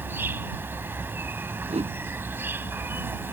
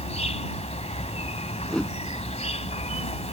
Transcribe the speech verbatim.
(no speech)